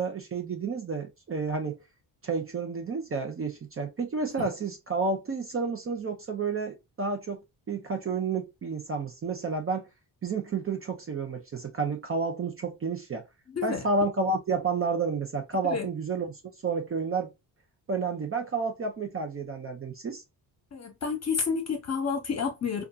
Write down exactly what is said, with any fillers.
şey dediniz de e, hani çay içiyorum dediniz ya, yeşil çay. Peki mesela Hı. siz kahvaltı insanı mısınız yoksa böyle daha çok birkaç öğünlük bir insan mısınız? Mesela ben bizim kültürü çok seviyorum açıkçası. Hani kahvaltımız çok geniş ya. Değil Ben mi? sağlam kahvaltı yapanlardanım mesela. Kahvaltım Evet. güzel olsun, sonraki öğünler önemli değil. Ben kahvaltı yapmayı tercih edenlerdim, siz. Evet, ben kesinlikle kahvaltı yapmıyorum.